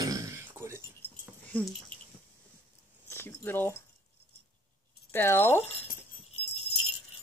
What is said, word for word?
Quit it. Cute little bell.